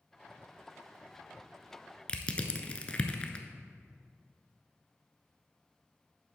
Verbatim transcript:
(no speech)